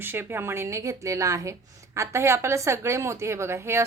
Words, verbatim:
Shape ह्या मणींनी घेतलेला आहे. आता हे आपल्याला सगळे मोती हे बघा हे